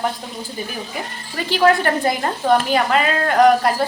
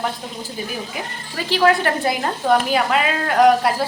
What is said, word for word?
মাছ তো পৌঁছে দেবে ওকে, তবে কী করে সেটা আমি জানি না। তো আমি আমার কাজ